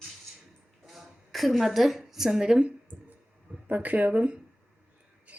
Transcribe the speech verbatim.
Kırmadı sanırım. Bakıyorum.